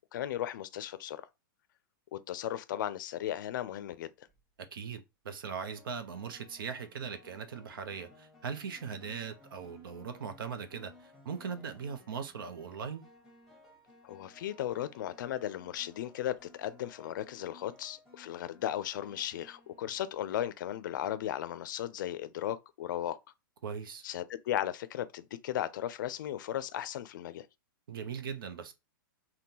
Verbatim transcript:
وكمان يروح المستشفى بسرعة. والتصرف طبعا السريع هنا مهم جدا. أكيد، بس لو عايز بقى أبقى مرشد سياحي كده للكائنات البحرية، هل في شهادات أو دورات معتمدة كده ممكن أبدأ بيها في مصر أو أونلاين؟ هو في دورات معتمدة للمرشدين كده بتتقدم في مراكز الغطس وفي الغردقة وشرم الشيخ، وكورسات أونلاين كمان بالعربي على منصات زي إدراك ورواق. كويس. الشهادات دي على فكرة بتديك كده اعتراف رسمي وفرص أحسن في المجال. جميل جدًا، بس